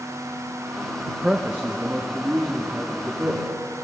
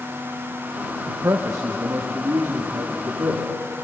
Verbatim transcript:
The preface is the most amusing part of the book.